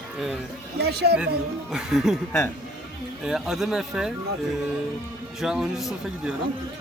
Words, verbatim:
Ee, Yaşar ne diyeyim? He. Ee, adım Efe. Ee, şu an onuncu sınıfa gidiyorum.